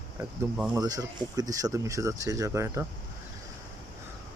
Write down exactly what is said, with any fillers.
একদম বাংলাদেশের প্রকৃতির সাথে মিশে যাচ্ছে এই জায়গাটা।